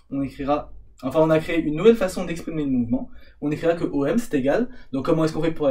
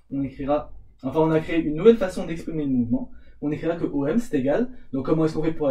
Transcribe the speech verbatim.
on écrira, enfin on a créé une nouvelle façon d'exprimer le mouvement. On écrira que O M c'est égal, donc comment est-ce qu'on fait pour